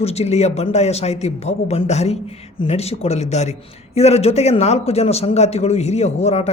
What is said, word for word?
ಚಿತ್ತೂರು ಜಿಲ್ಲೆಯ ಬಂಡಾಯ ಸಾಹಿತಿ ಬಾಬು ಭಂಡಾರಿ ನಡೆಸಿಕೊಡಲಿದ್ದಾರೆ. ಇದರ ಜೊತೆಗೆ ನಾಲ್ಕು ಜನ ಸಂಗಾತಿಗಳು ಹಿರಿಯ ಹೋರಾಟ